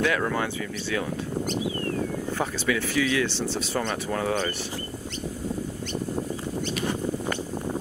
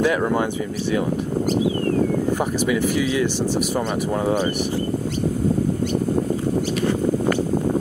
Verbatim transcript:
That reminds me of New Zealand. Fuck, it's been a few years since I've swum out to one of those.